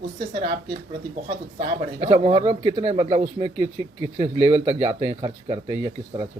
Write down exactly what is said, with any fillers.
उससे सर आपके प्रति बहुत उत्साह बढ़ेगा। अच्छा, मुहर्रम कितने मतलब उसमें किस किस लेवल तक जाते हैं, खर्च करते हैं या किस तरह से?